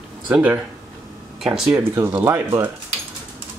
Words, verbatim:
It's in there. Can't see it because of the light, but